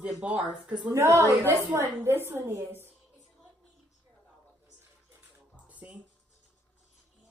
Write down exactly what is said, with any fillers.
the bars, because look no, at the this on one, this one is. See?